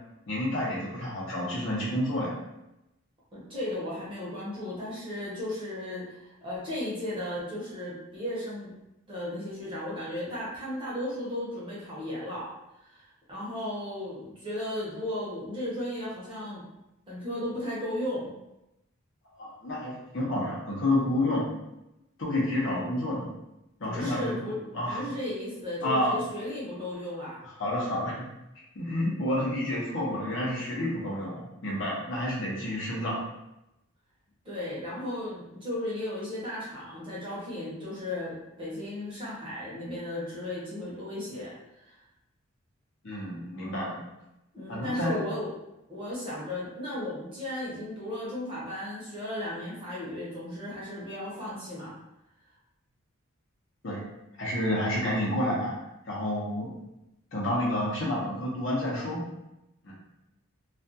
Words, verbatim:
年龄大一点就不太好找计算机工作呀。呃，这个我还没有关注，但是就是呃这一届的，就是毕业生的那些学长，我感觉大他们大多数都准备考研了，然后觉得如果我们这个专业好像本科都不太够用。啊，那还挺好呀，本科都不够用，都可以直接找到工作的，然后不剩下就是不不是啊这意思，就是这个啊，学历不够用啊。好的好的，我的理解错误了，原来是学历不够用，明白了，那还是得继续深造。对，然后就是也有一些大厂在招聘，就是北京、上海那边的职位机会多一些。嗯，明白了啊。嗯，但是那在我我想着，那我们既然已经读了中法班，学了两年法语，总之还是不要放弃嘛。对，还是还是赶紧过来吧，然后等到那个先把本科读完再说。嗯。